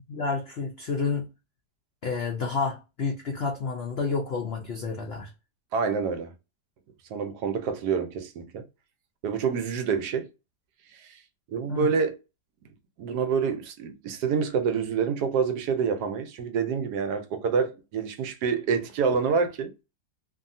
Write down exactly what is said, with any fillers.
popüler kültürün e, daha büyük bir katmanında yok olmak üzereler. Aynen öyle. Sana bu konuda katılıyorum kesinlikle. Ve bu çok üzücü de bir şey. Ve bu Evet. böyle buna böyle istediğimiz kadar üzülelim, çok fazla bir şey de yapamayız. Çünkü dediğim gibi yani artık o kadar gelişmiş bir etki alanı var ki